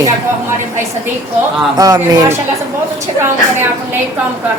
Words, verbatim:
आपको हमारे भाई सदीक को। आमीन। माशाअल्लाह से बहुत अच्छे काम कर रहे हैं, आप नेक काम कर